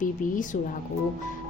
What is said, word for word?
ပြီးပြီဆိုတာကို